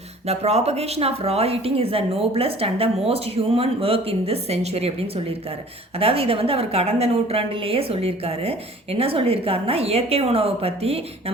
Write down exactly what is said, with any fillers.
The propagation of raw eating is the noblest and the most human work in this century அப்படின்னு சொல்லியிருக்காரு. அதாவது இதை வந்து அவர் கடந்த நூற்றாண்டிலேயே சொல்லியிருக்காரு. என்ன சொல்லியிருக்காருன்னா இயற்கை உணவை பற்றி